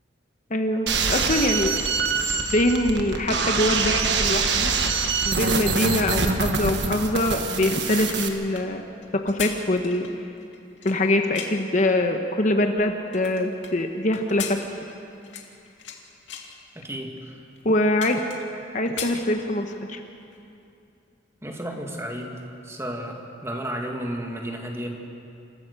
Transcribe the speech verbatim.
أيوه، أصلًا يعني باين إني حتى جوّه البلد الواحدة بين مدينة أو محافظة ومحافظة بيختلف ال الثقافات وال والحاجات أكيد كل بلد ت ليها اختلافاتها. أكيد. وعايز عايز تسافر فين في مصر؟ نفسي أروح بورسعيد، بس بأمانة عجبني إن المدينة هادية